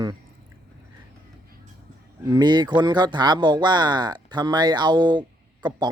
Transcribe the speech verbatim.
มีคนเขาถามบอกว่าทำไมเอากระป๋อง